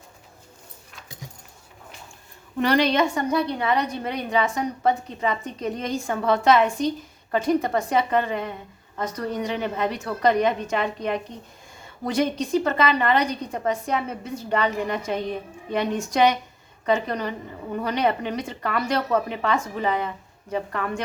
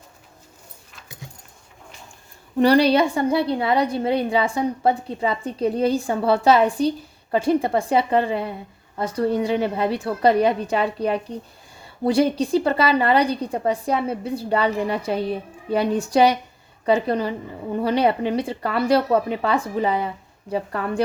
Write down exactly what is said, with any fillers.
उन्होंने यह समझा कि नारद जी मेरे इंद्रासन पद की प्राप्ति के लिए ही संभवतः ऐसी कठिन तपस्या कर रहे हैं। अस्तु इंद्र ने भयभीत होकर यह विचार किया कि मुझे किसी प्रकार नारद जी की तपस्या में विघ्न डाल देना चाहिए। यह निश्चय करके उन्होंने उन्होंने अपने मित्र कामदेव को अपने पास बुलाया। जब कामदेव